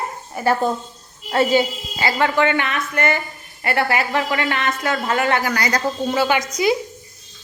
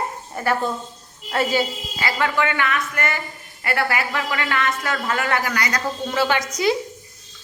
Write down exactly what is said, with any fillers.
এই দেখো এই যে একবার করে না আসলে এই দেখো একবার করে না আসলে ওর ভালো লাগে না। এই দেখো কুমড়ো কাটছি,